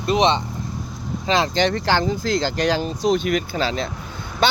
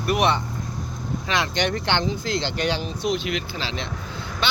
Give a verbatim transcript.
ดูอ่ะขนาดแกพิการครึ่งซี่กับแกยังสู้ชีวิตขนาดเนี้ย